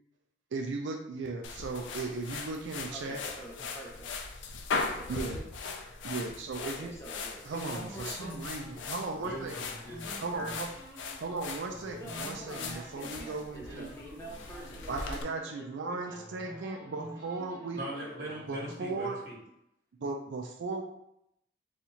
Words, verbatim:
If you look, yeah. So if, if you look in the chat, yeah, yeah. So if you, hold on, for some reason, hold on, one second, hold on, hold on, one second, one second before we go into. I, I got you one second before we. No, let, let, let before, but before.